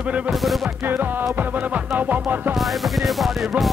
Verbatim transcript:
Whack it up, one more time, making your body rock.